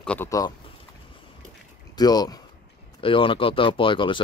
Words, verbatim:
Katsotaan. Joo, ei ole ainakaan täällä paikallisia